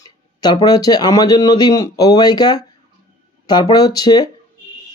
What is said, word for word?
তারপরে হচ্ছে আমাজন নদী অববাহিকা, তারপরে হচ্ছে